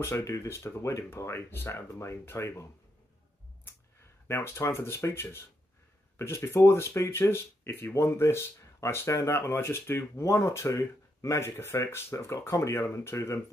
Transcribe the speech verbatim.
Also do this to the wedding party sat at the main table. Now it's time for the speeches. But just before the speeches, if you want this, I stand up and I just do one or two magic effects that have got a comedy element to them.